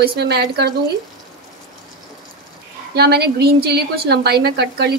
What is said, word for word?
इसमें मैं ऐड कर दूंगी। यहाँ मैंने ग्रीन चिली कुछ लंबाई में कट कर ली